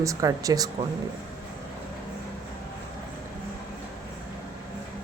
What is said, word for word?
Cut చేసుకోండి.